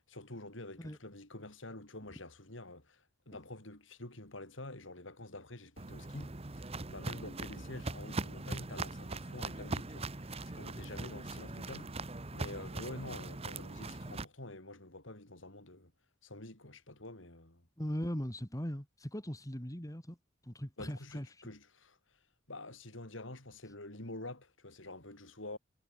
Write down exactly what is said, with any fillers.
Surtout aujourd'hui avec euh, Ouais. toute la musique commerciale où tu vois, moi j'ai un souvenir euh, d'un prof de philo qui me parlait de ça et genre les vacances d'après, j'ai parti au ski et on a même bloqué les sièges en haut d'une montagne car ça en fond avec la musique. C'est- On n'était jamais dans ces trucs-là. Et euh, mais ouais, non, euh, la musique c'est trop important et moi je me vois pas vivre dans un monde euh, sans musique quoi. Je sais pas toi, mais euh, Ouais, moi, c'est pareil, hein. C'est quoi ton style de musique d'ailleurs, toi? Ton truc bah du coup, préf je, préf? que je, bah si je dois en dire un, je pense que c'est le l'emo rap, tu vois, c'est genre un peu Juice world.